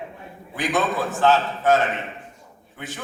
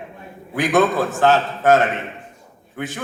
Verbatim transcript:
we go consult thoroughly. We should